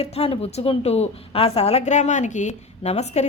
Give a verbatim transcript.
తీర్థాన్ని పుచ్చుకుంటూ ఆ సాలగ్రామానికి నమస్కరి